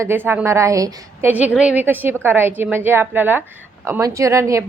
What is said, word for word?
मध्ये सांगणार आहे. त्याची ग्रेव्ही कशी करायची, म्हणजे आपल्याला मंचुरियन हे